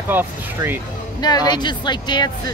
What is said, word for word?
off the street. No, they um, just like dance